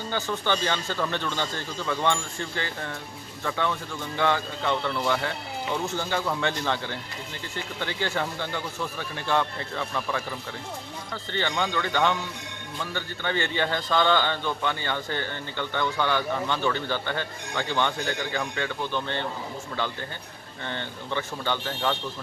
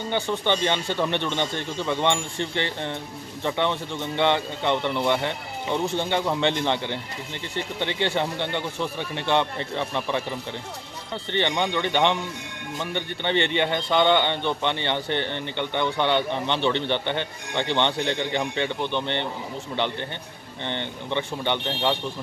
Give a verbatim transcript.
गंगा स्वच्छता अभियान से तो हमने जुड़ना चाहिए, क्योंकि भगवान शिव के जटाओं से जो गंगा का अवतरण हुआ है और उस गंगा को हम मैली ना करें, इसलिए किसी तरीके से हम गंगा को स्वच्छ रखने का एक अपना पराक्रम करें। श्री हनुमान जोड़ी धाम मंदिर जितना भी एरिया है, सारा जो पानी यहाँ से निकलता है वो सारा हनुमान जोड़ी में जाता है, ताकि वहाँ से लेकर के हम पेड़ पौधों में उसमें डालते हैं, वृक्षों में डालते हैं, घास फूस में